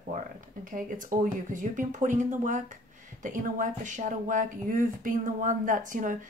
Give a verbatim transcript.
word, okay? It's all you, because you've been putting in the work, the inner work, the shadow work. You've been the one that's, you know,